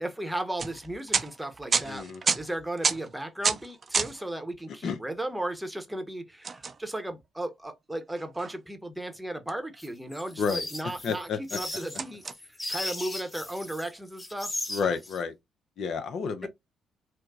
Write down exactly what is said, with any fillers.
if we have all this music and stuff like that, mm-hmm. is there going to be a background beat too, so that we can keep rhythm, or is this just going to be just like a, a, a like like a bunch of people dancing at a barbecue, you know, just right. like not not keeping up to the beat, kind of moving at their own directions and stuff? Right, right, yeah. I would have.